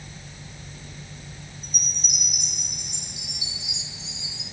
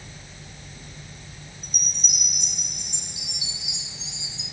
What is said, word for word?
(no speech)